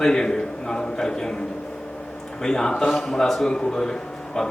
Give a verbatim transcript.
നാളെ കളിക്കാൻ വേണ്ടി. അപ്പോൾ ഈ യാത്ര നമ്മുടെ അസുഖം കൂടുതൽ